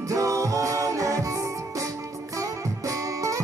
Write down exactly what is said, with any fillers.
Donuts.